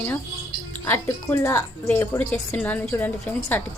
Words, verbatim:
నేను అటుకుల వేపుడు చేస్తున్నాను చూడండి ఫ్రెండ్స్. అటుకుల